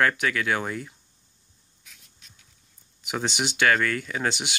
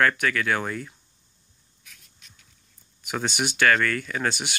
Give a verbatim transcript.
Stripe Dig-A-Dilly. So this is Debbie, and this is